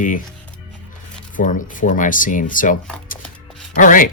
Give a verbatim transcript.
for for my scene. So, all right.